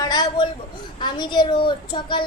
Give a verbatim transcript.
বলবো আমি যে রোজ সকাল